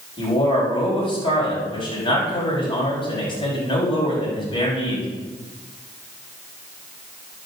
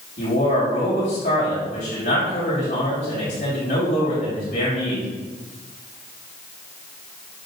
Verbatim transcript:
He wore a robe of scarlet, which did not cover his arms and extended no lower than his bare knee.